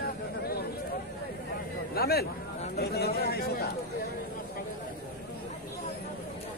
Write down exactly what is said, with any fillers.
নামেন